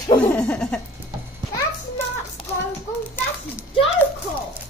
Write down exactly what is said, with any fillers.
That's not Sparkle, that's Darkle.